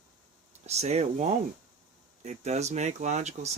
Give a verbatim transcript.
say it won't. It does make logical sense.